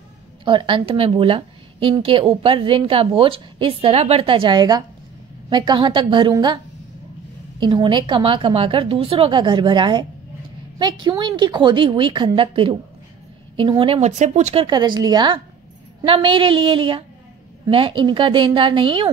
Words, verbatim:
और अंत में बोला, इनके ऊपर ऋण का बोझ इस तरह बढ़ता जाएगा, मैं कहाँ तक भरूंगा? इन्होंने कमा कमा कर दूसरों का घर भरा है, मैं क्यों इनकी खोदी हुई खंदक पिरूं? इन्होंने मुझसे पूछकर कर्ज लिया, ना मेरे लिए लिया, मैं इनका देनदार नहीं हूं।